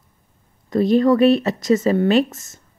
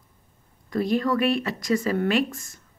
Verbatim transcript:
तो ये हो गई अच्छे से मिक्स।